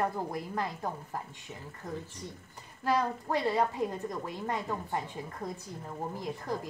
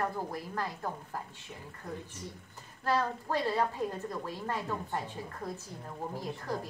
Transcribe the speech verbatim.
叫做微脉动反旋科技。那为了要配合这个微脉动反旋科技呢，我们也特别